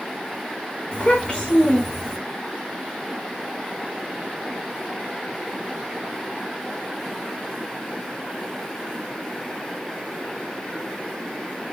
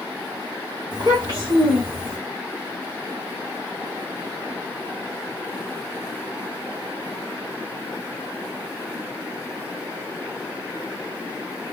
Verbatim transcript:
Taxi.